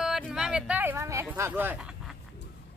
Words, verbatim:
มาเมเต้ยมาเมภาพด้วย